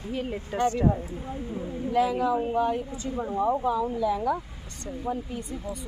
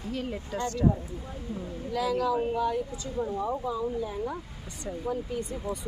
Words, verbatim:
ये लेटेस्ट है, लहंगा होगा, ये कुछ ही बनवाओ, गाउन लहंगा वन पीस ही बहुत